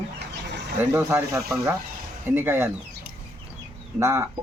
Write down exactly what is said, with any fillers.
రెండోసారి సర్పంచ్గా ఎన్నికయ్యాను. నా